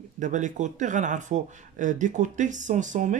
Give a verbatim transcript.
دابا لي كوتي غنعرفوا دي كوتي سون سومي